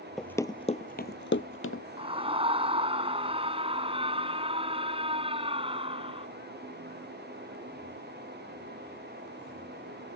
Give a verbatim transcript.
(no speech)